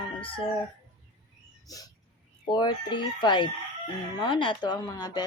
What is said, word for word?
Isa, four, three, five. Mo na to ang mga best